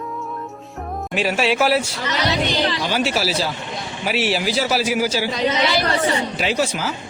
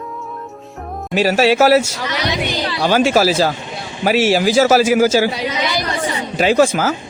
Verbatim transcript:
మీరంతా ఏ కాలేజ్? అవంతి కాలేజా? మరి ఎంవిజిఆర్ కాలేజ్కి ఎందుకు వచ్చారు? డ్రైవ్ కోసమా?